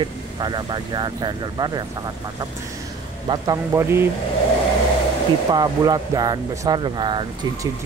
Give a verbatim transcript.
pada bagian handlebar yang sangat mantap. Batang bodi pipa bulat dan besar dengan cincin